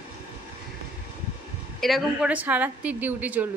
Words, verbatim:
এরকম করে সারাত্রি ডিউটি চলবে।